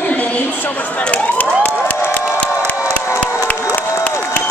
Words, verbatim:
So much better.